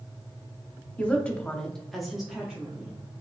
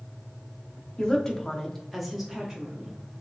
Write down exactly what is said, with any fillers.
He looked upon it as his patrimony.